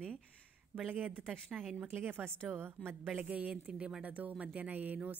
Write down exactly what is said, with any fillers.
ಬೆಳಗ್ಗೆ ಎದ್ದ ತಕ್ಷಣ ಹೆಣ್ಮಕ್ಳಿಗೆ ಫಸ್ಟು ಮತ್ತು ಬೆಳಗ್ಗೆ ಏನು ತಿಂಡಿ ಮಾಡೋದು, ಮಧ್ಯಾಹ್ನ ಏನು,